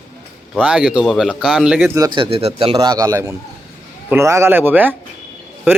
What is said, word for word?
राग येतो बाब्याला, कान लगेच लक्षात येतात त्याला राग आलाय म्हणून. तुला राग आलाय बाब्या?